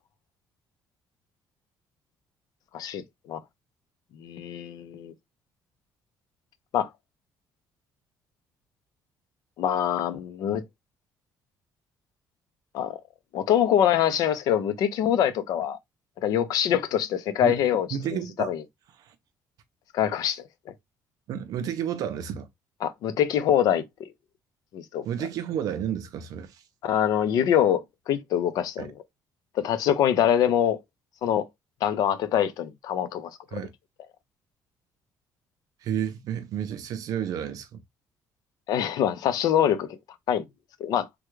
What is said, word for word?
難しいな。うーん。まあ、まあ、む、まあ、元も子もない話になりますけど、無敵放題とかは、なんか抑止力として世界平和を無敵、実現するために使うかもしれないですね。ん無敵ボタンですか？あ、無敵放題っていう技術道具無がある。敵放題なんですかそれ？あの、指をクイッと動かしたはい。りも、立ちどころに誰でも、その弾丸を当てたい人に弾を飛ばすことがはい。できるみたいへえ、め、めちゃくちゃ強いじゃないですか。な。え、まあ、殺傷能力結構高いんですけど、まあ、